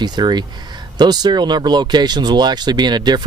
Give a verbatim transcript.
fifty-three. Those serial number locations will actually be in a different